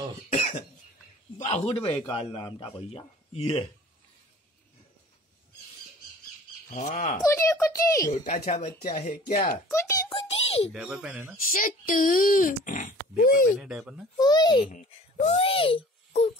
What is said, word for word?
Bahu dia baik kalam tak apa ya. Iya. हाँ कुटी कुटी छोटा सा बच्चा है क्या कुटी कुटी डायपर पहने ना शटू डायपर पहने डायपर ना हुई हुई